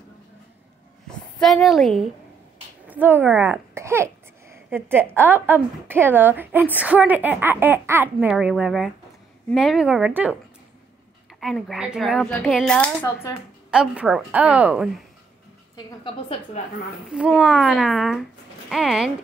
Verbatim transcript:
Suddenly, Flora picked up a pillow and swung it at, at, at Merryweather. Merryweather do, and grabbed her a pillow of her own. Take a couple sips of that for mommy. Luana and